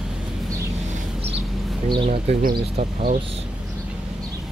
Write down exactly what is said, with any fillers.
Tingnan natin yung stop house.